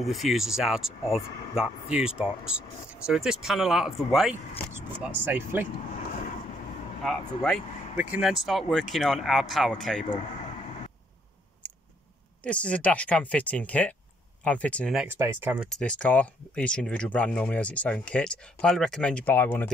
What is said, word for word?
the fuses out of that fuse box. So with this panel out of the way, let's put that safely out of the way, we can then start working on our power cable. This is a dash cam fitting kit. I'm fitting an X-Base camera to this car. Each individual brand normally has its own kit. Highly recommend you buy one of